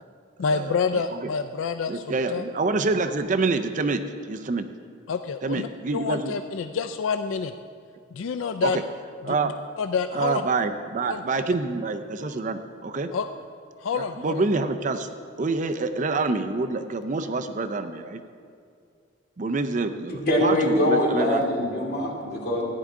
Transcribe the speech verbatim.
My brother, okay. my brother. Yeah, yeah. I want to say like ten minutes, ten minutes, just a minute. Okay. Ten minutes. No, you want ten minutes, just one minute. Do you know that? Okay. Do uh, you know that? Uh, bye, bye, bye. I can buy a social run. Okay. Oh, hold on. But when you have a chance, we hey, Red Army would like uh, most of us Red Army, right? But means the. Can we go with Red Army because.